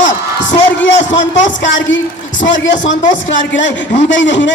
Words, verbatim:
स्वर्गीय सन्तोष कार्की स्वर्गीय सन्तोष कार्कीलाई हृदयदेखि